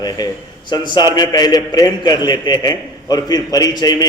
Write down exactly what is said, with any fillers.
संसार में पहले प्रेम कर लेते हैं और फिर परिचय में